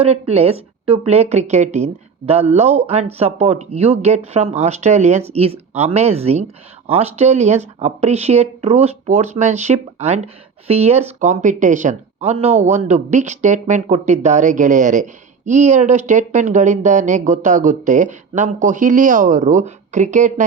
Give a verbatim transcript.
favorite place to play cricket in. The love and support you get from Australians is amazing. Australians appreciate true sportsmanship and fierce competition ಅನ್ನೋ ಒಂದು big statement ಕೊಟ್ಟಿದ್ದಾರೆ ಗೆಳೆಯರೇ. ಈ ಎರಡು ಸ್ಟೇಟ್ಮೆಂಟ್ಗಳಿಂದನೇ ಗೊತ್ತಾಗುತ್ತೆ ನಮ್ಮ ಕೊಹ್ಲಿ ಅವರು ಕ್ರಿಕೆಟ್ನ